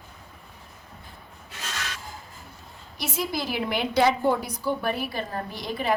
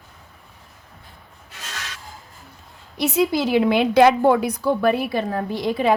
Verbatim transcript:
इसी पीरियड में dead bodies को बरी करना भी एक